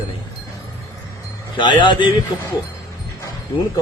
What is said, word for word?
ಛಾಯಾದೇವಿ ಕಪ್ಪು ಇವನು